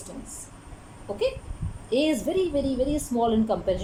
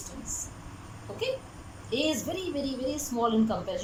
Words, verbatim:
distance. Okay, A is very very very small in comparison